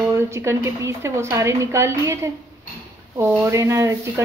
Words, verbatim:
तो चिकन के पीस थे वो सारे निकाल लिए थे और है ना चिकन